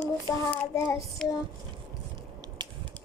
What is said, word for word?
المساعدة.